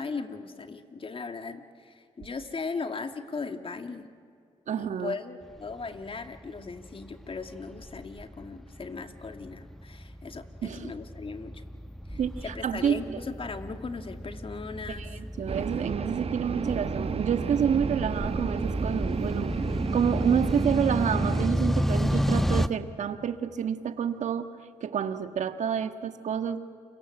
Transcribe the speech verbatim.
baile me gustaría. Yo la verdad, yo sé lo básico del baile y Ajá. puedo, puedo bailar lo sencillo, pero sí me gustaría como ser más coordinado. Eso, eso me gustaría mucho. Sí, Se a prestaría mí, incluso para uno conocer de personas. hecho, eso, en eso sí tiene mucha razón. Yo es que soy muy relajada con esas cosas. Bueno, como no es que sea relajada, más bien siento que a veces trato de ser tan perfeccionista con todo que cuando se trata de estas cosas